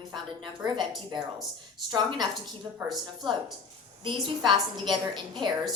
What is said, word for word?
We found a number of empty barrels, strong enough to keep a person afloat. These we fastened together in pairs